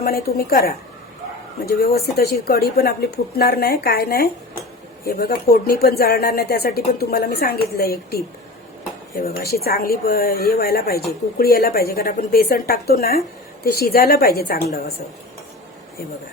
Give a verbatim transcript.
म्हणे तुम्ही करा, म्हणजे व्यवस्थित अशी कढी पण आपली फुटणार नाही, काय नाही. हे बघा फोडणी पण जळणार नाही, त्यासाठी पण तुम्हाला मी सांगितलं एक टीप. हे बघा अशी चांगली हे व्हायला पाहिजे, उकळी यायला पाहिजे, कारण आपण बेसन टाकतो ना ते शिजायला पाहिजे चांगलं असं. हे बघा